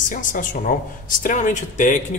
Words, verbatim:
sensacional, extremamente técnico.